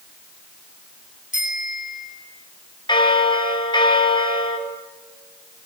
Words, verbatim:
(no speech)